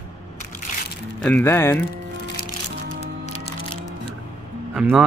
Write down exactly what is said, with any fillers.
And then I'm not